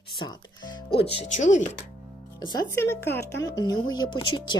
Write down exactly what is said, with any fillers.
сад. Отже, чоловік. За цими картами у нього є почуття.